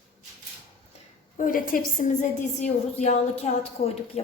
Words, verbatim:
Böyle tepsimize diziyoruz. Yağlı kağıt koyduk.